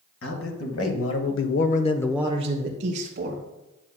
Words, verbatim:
I'll bet the rainwater will be warmer than the waters in the east for